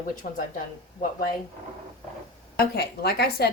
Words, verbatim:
which ones I've done what way. Okay, like I said